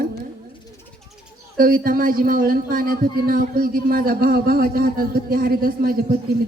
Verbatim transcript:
कविता माझी मावळण पाण्यात होती नाव कुलदीप माझा भाव भावाच्या हातात बत्ती हरिदास माझे पती